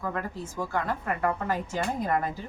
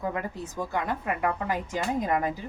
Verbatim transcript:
കോവയുടെ piece വർക്കാണ്. Front open നൈറ്റിയാണ്. ഇങ്ങനെയാണ് അതിൻ്റെ ഒരു